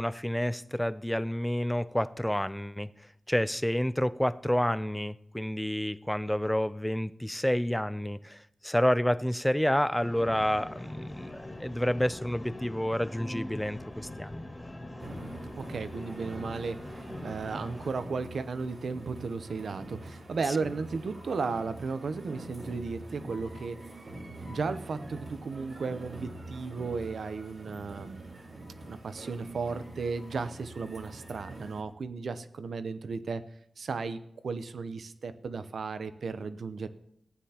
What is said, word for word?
Una finestra di almeno quattro anni. Cioè, se entro quattro anni, quindi quando avrò ventisei anni, sarò arrivato in Serie A, allora, mhmm, ehm, dovrebbe essere un obiettivo raggiungibile entro questi anni. Okay, quindi bene o male, ehm, ancora qualche anno di tempo te lo sei dato. Vabbè, Sì. allora innanzitutto la la prima cosa che mi sento di dirti è quello che già il fatto che tu comunque hai un obiettivo e hai una una passione forte, già sei sulla buona strada, no, quindi già secondo me dentro di te sai quali sono gli step da fare per raggiungere